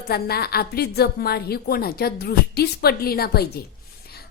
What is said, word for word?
करताना आपली जपमाळ ही कोणाच्या दृष्टीस पडली ना पाहिजे.